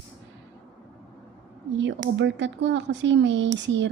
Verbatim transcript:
I-overcut ko kasi may sira.